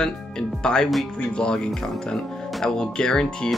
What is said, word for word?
and bi-weekly vlogging content that will guarantee